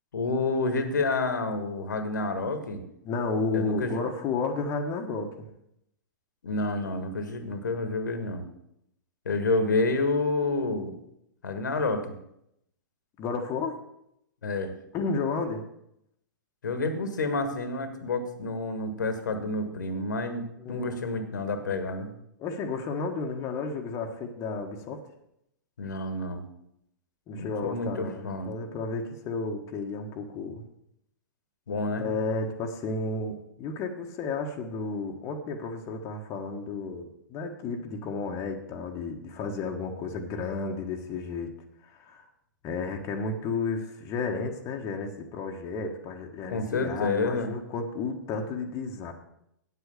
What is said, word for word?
O G T A, o Ragnarok, eu Não, o nunca. God jo- of War do Ragnarok. Não, não, nunca, jo- nunca joguei, não. Eu joguei o Ragnarok. God of War? É. Um jogo onde? Joguei por cima assim no Xbox, no, no P S quatro do meu primo, mas não gostei Hum. muito não da pegada. Oxe, gostou não de um dos melhores jogos já feitos da Ubisoft? Não, não. Não Não chegou a sou gostar muito não. Então fã. é pra ver que seu Q I é um pouco. Bom, né? É, tipo assim. E o que é que você acha do. Ontem a professora tava falando do... da equipe, de como é e tal, de, de fazer alguma coisa grande desse jeito. É, requer muitos gerentes, né? Gerentes de projeto para Com gerenciar. Imagina certeza. o quanto, o tanto de design.